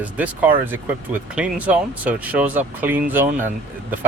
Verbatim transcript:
This car is equipped with clean zone, so it shows up clean zone, and the